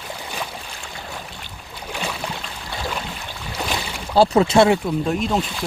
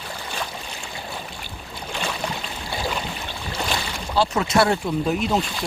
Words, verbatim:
앞으로 차를 좀 더 이동시켜